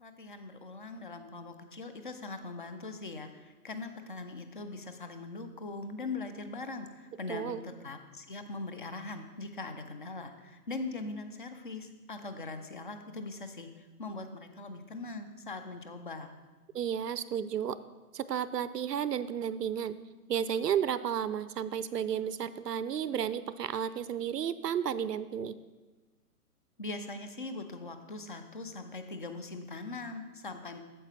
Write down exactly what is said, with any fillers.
Latihan berulang dalam kelompok kecil itu sangat membantu sih ya, karena petani itu bisa saling mendukung dan belajar bareng. Pendamping Betul. tetap siap memberi arahan jika ada kendala, dan jaminan servis atau garansi alat itu bisa sih membuat mereka lebih tenang saat mencoba. Iya, setuju. Setelah pelatihan dan pendampingan, biasanya berapa lama sampai sebagian besar petani berani pakai alatnya sendiri tanpa didampingi? Biasanya sih butuh waktu satu sampai tiga musim tanam sampai